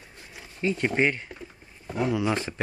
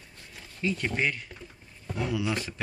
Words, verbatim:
И теперь он у нас опять